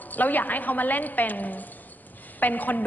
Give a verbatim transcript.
เราอยากให้เขามาเล่นเป็นเป็นคน